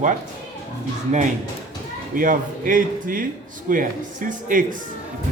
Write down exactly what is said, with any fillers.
What is nine? We have eighty squared, six x